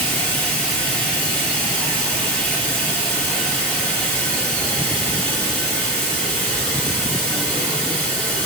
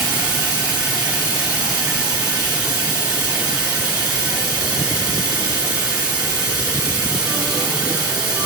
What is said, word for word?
(no speech)